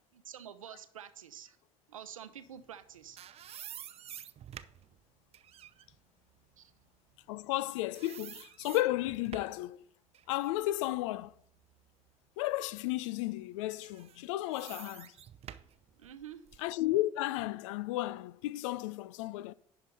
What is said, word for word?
some of us practice or some people practice? Of course, yes. People, some people really do that too. I will notice someone whenever she finish using the restroom, she doesn't wash her hands, Mm-hmm. and she use her hand and go and pick something from somebody.